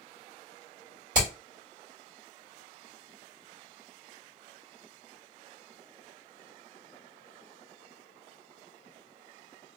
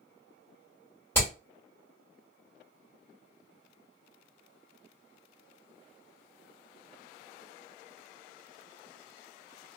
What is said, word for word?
(no speech)